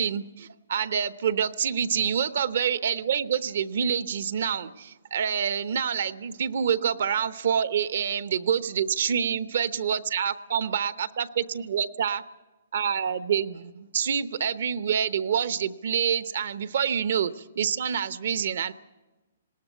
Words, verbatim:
and um productivity. You wake up very early. When you go to the villages now, um now like this, people wake up around four a m, they go to the stream, fetch water, come back. After fetching water, um they sweep everywhere, they wash the plates, and before you know, the sun has risen, and